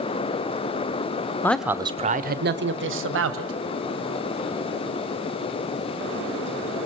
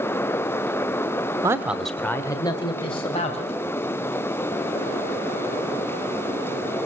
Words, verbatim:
My father's pride had nothing of this about it.